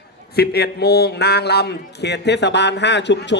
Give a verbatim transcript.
สิบเอ็ดโมงนางลำเขตเทศบาลห้าชุมชน